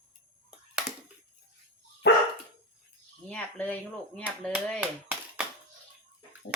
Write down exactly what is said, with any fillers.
เงียบเลยลูกเงียบเลย